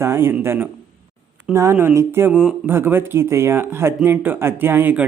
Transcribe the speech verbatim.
ಎಂದನು. ನಾನು ನಿತ್ಯವೂ ಭಗವದ್ಗೀತೆಯ ಹದಿನೆಂಟು ಅಧ್ಯಾಯಗಳ